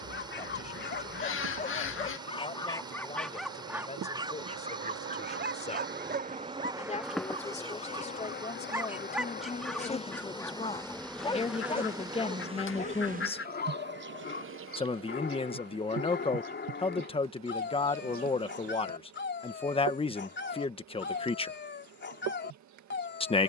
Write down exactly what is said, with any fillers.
practitioners ought not to blind us to the immense importance of the institution itself. And afterwards was forced to strike once more, returning junior surface what was wrong, ere he could look again his manly plumes. Some of the Indians of the Orinoco held the toad to be the god or lord of the waters, and for that reason feared to kill the creature. Snake